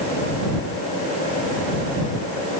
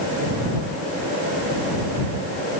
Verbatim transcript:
(no speech)